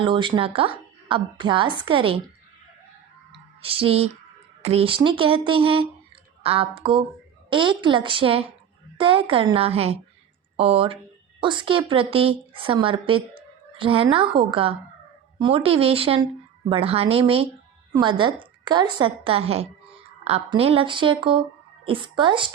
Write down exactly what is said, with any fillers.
आलोचना का अभ्यास करें। श्री कृष्ण कहते हैं, आपको एक लक्ष्य तय करना है और उसके प्रति समर्पित रहना होगा। मोटिवेशन बढ़ाने में मदद कर सकता है। अपने लक्ष्य को स्पष्ट